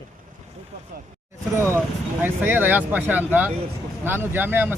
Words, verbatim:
ಹೆಸರು ಸೈಯದ್ ಅಯಾಸ್ ಪಾಷಾ ಅಂತ. ನಾನು ಜಾಮಿಯಾ